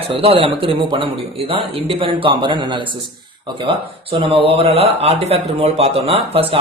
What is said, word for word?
வருதோ அதை நமக்கு ரிமூவ் பண்ண முடியும். இதுதான் இண்டிபெண்டன்ட் காம்பனன்ட் அனாலிசிஸ். ஓகேவா? சோ நம்ம ஓவராலா ஆர்டிஃபேக்ட் ரிமூவல் பார்த்தோம்னா ஃபர்ஸ்ட்